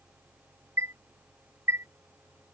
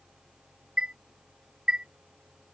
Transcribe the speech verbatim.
(no speech)